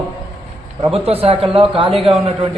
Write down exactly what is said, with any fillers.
ప్రభుత్వ శాఖల్లో ఖాళీగా ఉన్నటువంటి